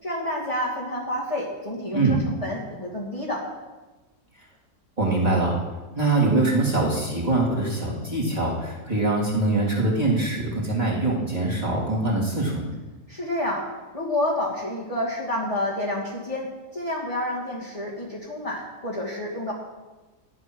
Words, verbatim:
这样大家分摊花费，总体用车成嗯，本也会更低的。我明白了。那有没有什么小习惯或者是小技巧，可以让新能源车的电池更加耐用，减少更换的次数呢？是这样，如果保持一个适当的电量区间，尽量不要让电池一直充满，或者是用到